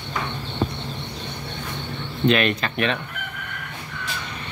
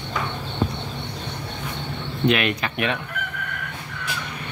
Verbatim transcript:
Dày chặt vậy đó.